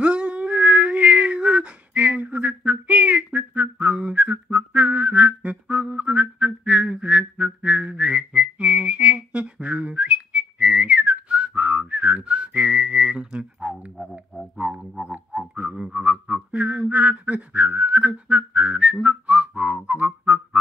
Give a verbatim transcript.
(no speech)